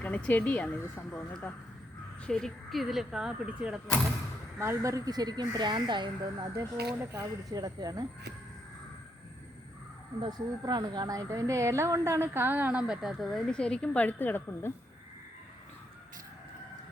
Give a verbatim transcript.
ചെടിയാണ് ഇത് സംഭവം കേട്ടോ. ശരിക്കും ഇതിൽ കാ പിടിച്ച് കിടക്കുന്നുണ്ട്. മൾബറിക്ക് ശരിക്കും പ്രാന്തായെന്ന് തോന്നുന്നു, അതേപോലെ കാ പിടിച്ച് കിടക്കുകയാണ്. എന്താ സൂപ്പറാണ് കാണാനായിട്ട്. അതിൻ്റെ ഇല കൊണ്ടാണ് കാ കാണാൻ പറ്റാത്തത്, അതിന് ശരിക്കും പഴുത്ത് കിടപ്പുണ്ട്.